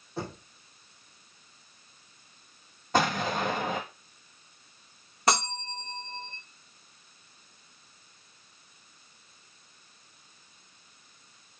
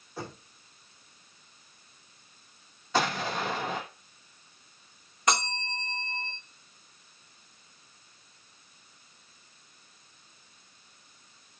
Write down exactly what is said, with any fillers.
(no speech)